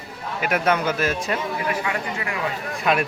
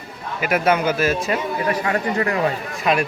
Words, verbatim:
এটার দাম কত যাচ্ছেন? এটা সাড়ে তিনশো টাকা ভাই। সাড়ে